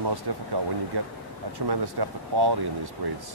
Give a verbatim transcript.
Most difficult when you get a tremendous depth of quality in these breeds.